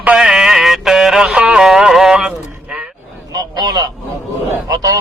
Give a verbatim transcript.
बैत रसूल मकबूला।